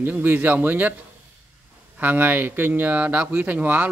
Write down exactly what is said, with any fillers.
Những video mới nhất hàng ngày kênh Đá Quý Thanh Hóa